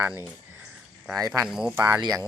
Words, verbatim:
อันนี้สายพันธุ์หมูปลาเลี้ยง